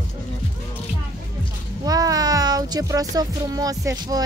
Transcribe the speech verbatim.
Wow, ce prosop frumos se fă!